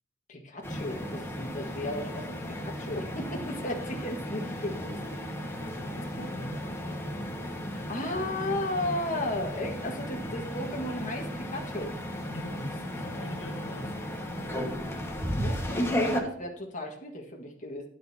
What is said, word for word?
Pikachu, das, das wäre was Pikachu. Das hört sich jetzt nicht gut an. Ah, echt? Also das, das Pokémon heißt Pikachu. Das wäre total schwierig für mich gewesen.